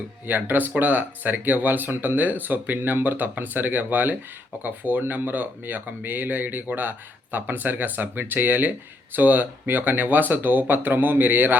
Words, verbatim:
ఈ అడ్రస్ కూడా సరిగ్గా ఇవ్వాల్సి ఉంటుంది. సో పిన్ నెంబర్ తప్పనిసరిగా ఇవ్వాలి. ఒక ఫోన్ నెంబరు, మీ యొక్క మెయిల్ ఐడి కూడా తప్పనిసరిగా సబ్మిట్ చేయాలి. సో మీ యొక్క నివాస ధృవపత్రము, మీరు ఏ